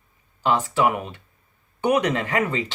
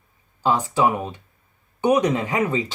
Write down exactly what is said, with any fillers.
asked Donald. Gordon and Henry